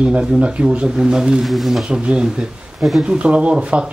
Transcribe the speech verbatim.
di una chiusa, di una villa, di una sorgente, perché tutto il lavoro fatto